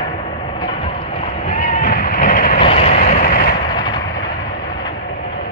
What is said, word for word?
(no speech)